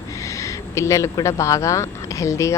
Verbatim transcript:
పిల్లలు కూడా బాగా హెల్తీగా